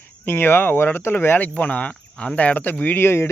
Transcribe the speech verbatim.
நீங்கள் ஒரு இடத்துல வேலைக்கு போனால் அந்த இடத்த வீடியோ எடு